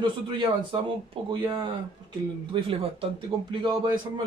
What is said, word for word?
Nosotros ya avanzamos un poco ya, porque el rifle es bastante complicado para desarmar.